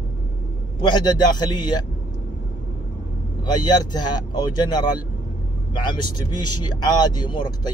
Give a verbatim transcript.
وحدة داخلية غيرتها أو جنرال مع مستبيشي عادي، أمورك طيبة.